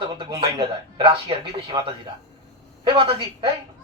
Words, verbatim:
করতে ঘুম ভাঙ্গা যায় রাশিয়ার বিদেশি মাতাজিরা। হে মাতাজি, এই